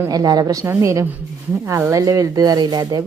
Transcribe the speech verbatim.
എല്ലാവരുടെ പ്രശ്നവും തീരും. അള്ളല്ലേ വലുത് അറിയില്ല. അതേ